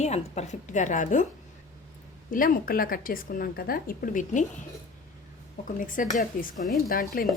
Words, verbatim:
అంత పర్ఫెక్ట్గా రాదు. ఇలా ముక్కలా కట్ చేసుకున్నాం కదా, ఇప్పుడు వీటిని ఒక మిక్సర్ జార్ తీసుకొని దాంట్లో